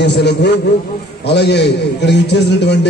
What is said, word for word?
అలాగే ఇక్కడికి ఇచ్చేసినటువంటి